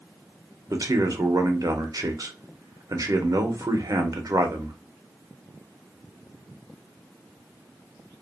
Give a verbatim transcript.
The tears were running down her cheeks, and she had no free hand to dry them.